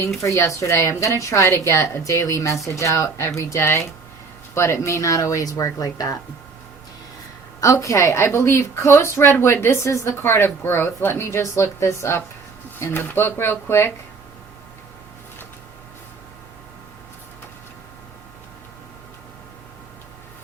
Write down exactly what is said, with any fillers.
For yesterday, I'm going to try to get a daily message out every day, but it may not always work like that. Okay, I believe Coast Redwood, this is the card of growth. Let me just look this up in the book real quick.